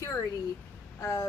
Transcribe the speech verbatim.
purity of